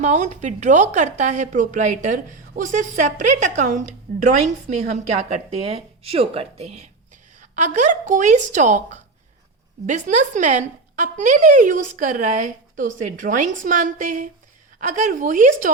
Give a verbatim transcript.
Amount withdraw करता है proprietor, उसे सेपरेट अकाउंट ड्राइंग्स में हम क्या करते हैं, शो करते हैं। अगर कोई स्टॉक बिजनेसमैन अपने लिए यूज कर रहा है तो उसे ड्राइंग्स मानते हैं। अगर वही स्टॉक